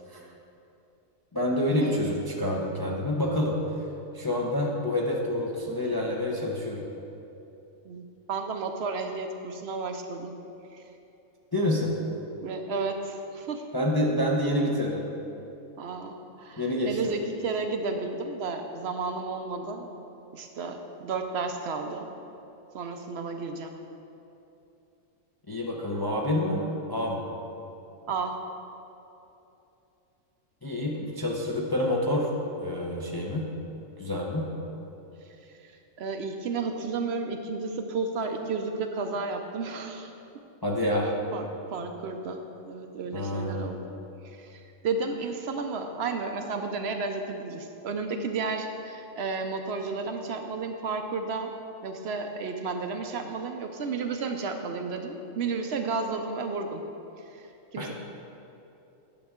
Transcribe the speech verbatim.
Ben de öyle bir çözüm çıkardım kendime. Bakalım. Şu anda bu hedef doğrultusunda ilerlemeye çalışıyorum. Ben de motor ehliyet kursuna başladım. Değil misin? Ve evet. Ben de ben de yeni bitirdim. Aa, Yeni henüz geçtim. iki kere gidebildim de zamanım olmadı. İşte dört ders kaldı. Sonra sınava gireceğim. İyi bakalım. Abin mi? A mı? Aa, İyi. Çalıştırdıkları motor e, şey mi? Güzel mi? e, ilkini hatırlamıyorum. İkincisi Pulsar iki yüzlükle kaza yaptım. Hadi ya. Par parkurda. Evet, öyle şeyler Ha. oldu. Dedim insana mı? Aynı mesela bu deneye benzetebiliriz. Önümdeki diğer e, motorculara mı çarpmalıyım parkurda? Yoksa eğitmenlere mi çarpmalıyım? Yoksa minibüse mi çarpmalıyım dedim. Minibüse gazladım ve vurdum. Kimse